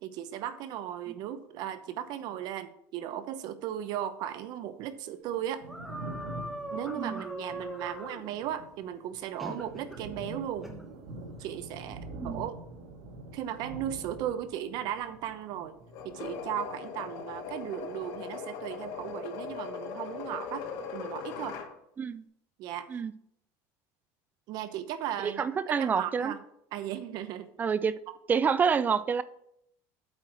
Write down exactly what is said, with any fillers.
thì chị sẽ bắt cái nồi nước à, chị bắt cái nồi lên, chị đổ cái sữa tươi vô, khoảng một lít sữa tươi á. Nếu như mà mình nhà mình mà muốn ăn béo á thì mình cũng sẽ đổ một lít kem béo luôn. Chị sẽ đổ, khi mà cái nước sữa tươi của chị nó đã lăn tăn rồi thì chị cho khoảng tầm cái lượng đường thì nó sẽ tùy theo khẩu vị. Nếu như mà mình không muốn ngọt á thì mình bỏ ít thôi. Ừ. Dạ. Ừ. Nhà chị chắc là chị không thích ăn ngọt cho lắm. À vậy. Ừ chị chị không thích ăn ngọt cho lắm.